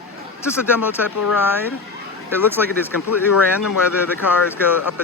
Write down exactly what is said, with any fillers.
Just a demo type of ride. It looks like it is completely random whether the cars go up and